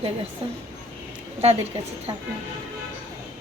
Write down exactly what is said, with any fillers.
গেছে, দাদির কাছে থাকবে।